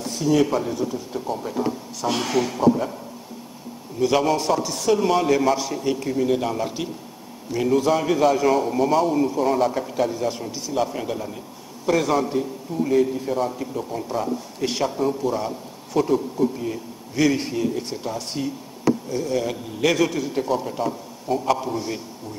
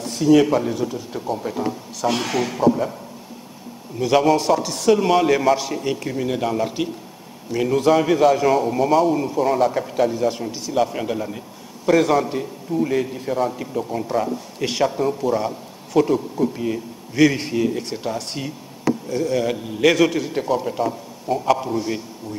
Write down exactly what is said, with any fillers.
signé par les autorités compétentes, ça nous pose problème. Nous avons sorti seulement les marchés incriminés dans l'article, mais nous envisageons, au moment où nous ferons la capitalisation d'ici la fin de l'année, présenter tous les différents types de contrats et chacun pourra photocopier, vérifier, et cetera si euh, les autorités compétentes ont approuvé. Oui.